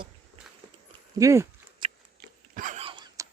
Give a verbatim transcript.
Sige.